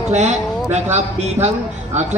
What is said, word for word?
แคระนะครับมีทั้ง